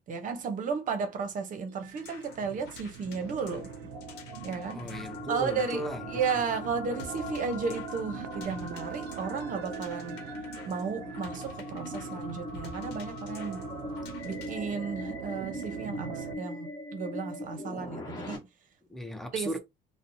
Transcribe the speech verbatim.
Ya kan, sebelum pada prosesi interview kan kita lihat C V-nya dulu. Ya kan? Oh, iya, kalau dari ya kalau dari C V aja itu tidak menarik, orang nggak bakalan mau masuk ke proses selanjutnya, karena banyak orang yang bikin uh, C V yang yang gue bilang asal-asalan ya. Jadi ya, absurd.